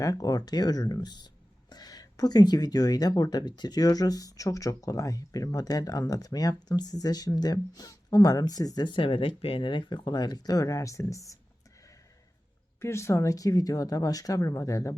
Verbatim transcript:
ortaya ürünümüz. Bugünkü videoyu da burada bitiriyoruz. Çok çok kolay bir model anlatımı yaptım size şimdi. Umarım siz de severek, beğenerek ve kolaylıkla örersiniz. Bir sonraki videoda başka bir modelde